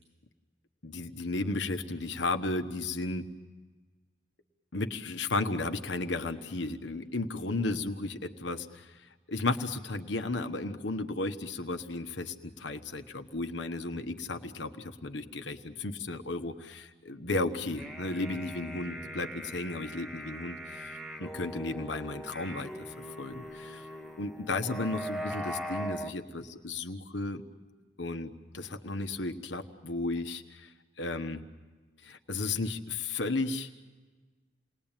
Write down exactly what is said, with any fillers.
Die die Nebenbeschäftigungen, die ich habe, die sind mit Sch Schwankungen, da habe ich keine Garantie. Ich im im Grunde suche ich etwas ich mache das total gerne, aber im Grunde bräuchte ich so was wie 'n festen Teilzeitjob, wo ich meine Summe X habe. Ich glaube, ich habe es mal durchgerechnet, fünfzehnhundert Euro, äh, wäre okay, ne? Lebe ich nicht wie 'n Hund, bleibt nix hängen, aber ich lebe nicht wie 'n Hund und könnte nebenbei meinen Traum weiterverfolgen. Und da ist aber noch so 'n bisschen das Ding, dass ich etwas suche und das hat noch nicht so geklappt, wo ich, ähm also, es ist nicht völlig